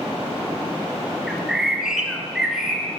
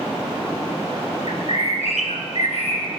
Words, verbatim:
(no speech)